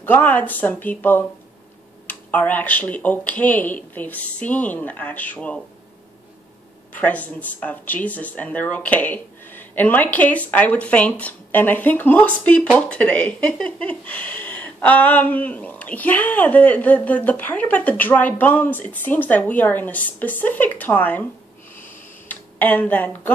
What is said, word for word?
God, some people are actually okay. They've seen actual presence of Jesus and they're okay. In my case, I would faint, and I think most people today. um, yeah, the, the, the, the part about the dry bones, it seems that we are in a specific time, and that God